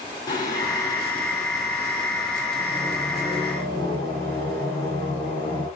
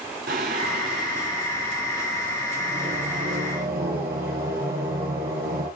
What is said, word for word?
(no speech)